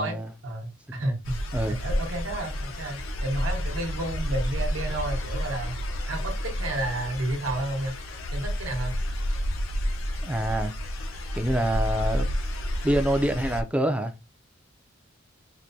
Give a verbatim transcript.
nói ờ ừ. Ok đó là đừng nói cái Vivo về piano là kiểu là acoustic hay là digital không nha, em thích cái nào hơn? À kiểu như là piano điện hay là cơ hả?